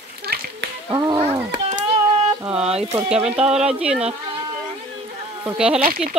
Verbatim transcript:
Oh. Ay, ¿por qué ha aventado las gallinas? ¿Por qué se las quitó?